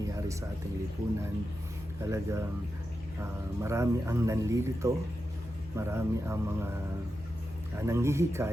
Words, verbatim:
nangyari sa ating lipunan. Talagang uh, marami ang nanlilito, marami ang mga uh, nanghihikayat